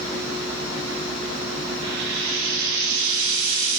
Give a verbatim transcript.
(no speech)